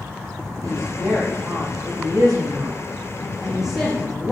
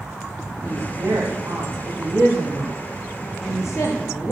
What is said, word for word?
Very hard. It is. And he said